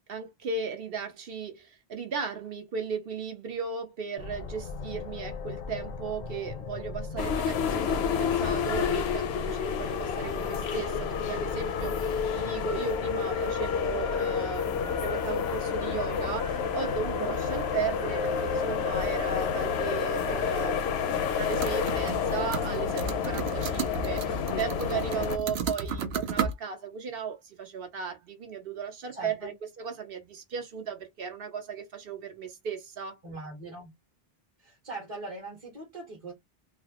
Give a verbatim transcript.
Anche ridarci ridarmi quell'equilibrio per gestirmi, ecco, il tempo che voglio passare magari con il fidanzato e il tempo invece che voglio passare con me stessa. Perché ad esempio, ti dico, io prima facevo ehm, frequentavo un corso di yoga, ho dovuto lasciar perdere perché insomma era dalle ehm, dalle sei e mezza alle sette e quarantacinque. Tempo che arrivavo poi tornavo a casa, cucinavo, si faceva tardi, quindi ho dovuto lasciar perdere e Certo. questa cosa mi è dispiaciuta perché era una cosa che facevo per me stessa. Immagino. Certo, allora innanzitutto ti